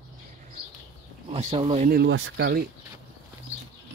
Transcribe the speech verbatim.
Masya Allah, ini luas sekali.